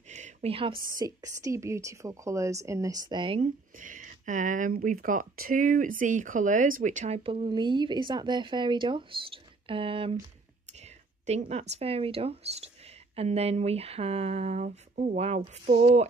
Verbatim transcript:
We have sixty beautiful colours in this thing. Um, we've got two Z colours, which I believe is that their fairy dust. Um, I think that's fairy dust. And then we have, oh wow, four